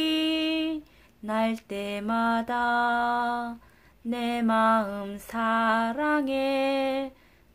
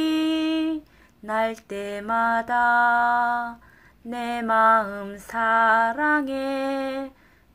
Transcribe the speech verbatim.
날 때마다 내 마음 사랑에